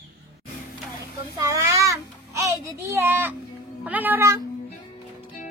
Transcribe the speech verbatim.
Waalaikumsalam. Eh, jadi ya. Kemana orang?